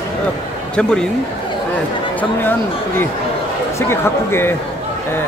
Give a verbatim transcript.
어, 잼버린 예, 참여한 우리 세계 각국의 예,